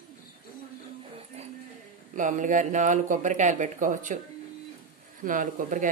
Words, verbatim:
మామూలుగా నాలుగు కొబ్బరికాయలు పెట్టుకోవచ్చు. నాలుగు కొబ్బరికాయలు